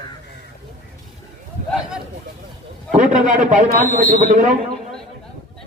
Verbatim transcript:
கூற்றங்காடு பதினான்கு வெற்றி புள்ளிகளும்